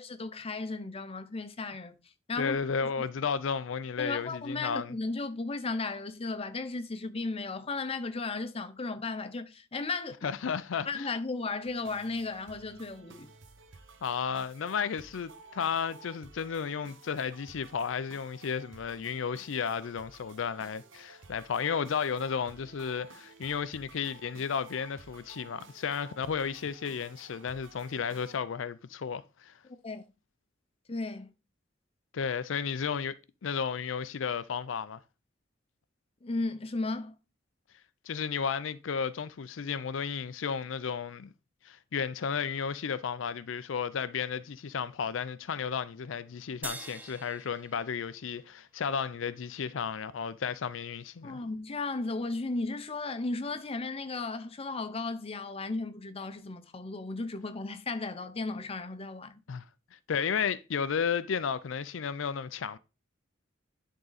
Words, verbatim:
是都开着，你知道吗？特别吓人。然后对对对，我知道这种模拟类然后换了 游戏经 Mac 可常能就不会想打游戏了吧？但是其实并没有，换了 Mac 之后，然后就想各种办法，就是哎，Mac 办法可以玩这个玩那个，然后就特别无语。啊。那麦克是他就是真正的用这台机器跑，还是用一些什么云游戏啊这种手段来来跑？因为我知道有那种就是云游戏，你可以连接到别人的服务器嘛，虽然可能会有一些些延迟，但是总体来说效果还是不错。对对，对，所以你是用游那种云游戏的方法吗？嗯，什么？就是你玩那个中土世界魔多阴影是用那种远程的云游戏的方法，就比如说在别人的机器上跑，但是串流到你这台机器上显示，还是说你把这个游戏下到你的机器上，然后在上面运行呢？哦，这样子，我去，你这说的，你说的前面那个说的好高级啊，我完全不知道是怎么操作，我就只会把它下载到电脑上，然后再玩。对，因为有的电脑可能性能没有那么强，